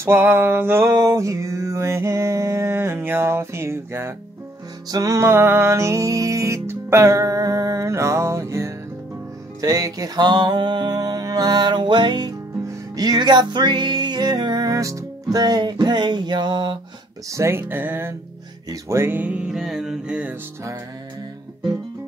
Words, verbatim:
swallow you in, y'all. If you got some money to burn, oh yeah, take it home right away. You got three years to play, hey y'all, but Satan, he's waiting his turn.